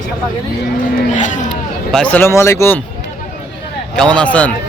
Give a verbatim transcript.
ভাই আসসালামু আলাইকুম, কেমন আছেন?